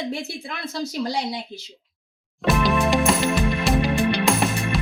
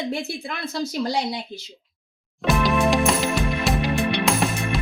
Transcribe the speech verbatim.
બે થી ત્રણ ચમચી મલાઈ નાખીશું.